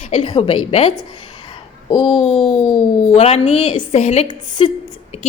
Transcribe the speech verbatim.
الحبيبات، وراني استهلكت ست